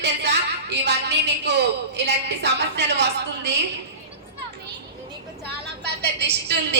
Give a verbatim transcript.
తెలుసా ఇవన్నీ నీకు ఇలాంటి సమస్యలు వస్తుంది, నీకు చాలా పెద్ద దిష్టి ఉంది.